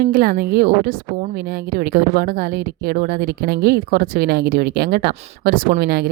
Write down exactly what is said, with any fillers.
എങ്കിലാണെങ്കിൽ ഒരു സ്പൂൺ വിനാഗിരി ഒഴിക്കുക. ഒരുപാട് കാലം ഇരിക്കുക കേടുകൂടാതിരിക്കണമെങ്കിൽ കുറച്ച് വിനാഗിരി ഒഴിക്കാം കേട്ടോ. ഒരു സ്പൂൺ വിനാഗിരി